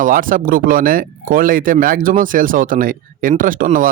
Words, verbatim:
WhatsApp గ్రూప్లోనే కోళ్ళు అయితే maximum sales అవుతున్నాయి. ఇంట్రెస్ట్ ఉన్న